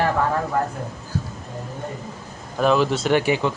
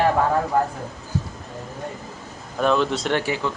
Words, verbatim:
बाराला पास आता बघू दुसरं केक